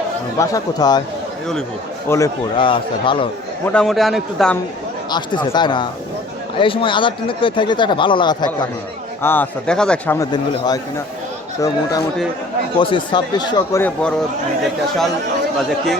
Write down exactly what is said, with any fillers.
বাসা কোথায়? অলিপুর। অলিপুর, আচ্ছা ভালো। মোটামুটি অনেক একটু দাম আসতেছে তাই না? এই সময় আধার টিনে করে থাকলে তো একটা ভালো লাগা থাকবে। আচ্ছা দেখা যাক সামনের দিনগুলি হয় কিনা। তো মোটামুটি পঁচিশ ছাব্বিশশো করে বড় যে ক্যাশাল বা যে কিং